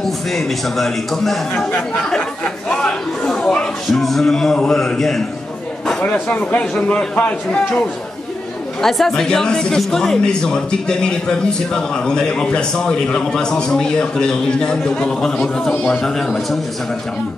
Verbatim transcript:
Bouffé, mais ça va aller quand même. Ah ça c'est bien que je connais. Grande maison, la petite Camille n'est pas venue, c'est pas grave. On a les remplaçants et les remplaçants sont meilleurs que les originales, donc on va prendre un remplaçant pour attendre, ça va faire mieux.